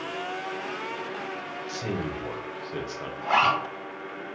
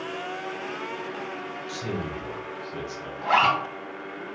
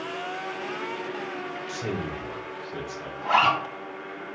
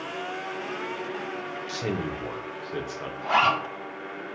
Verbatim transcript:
Zehn Uhr, Uhrzeit.